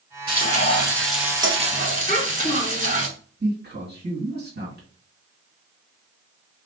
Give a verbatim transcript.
That's why. Because you must not.